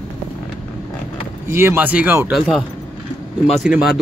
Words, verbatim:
ये मासी का होटल था, मासी ने बाहर